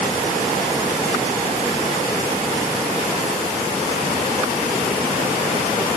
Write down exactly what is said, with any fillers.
(no speech)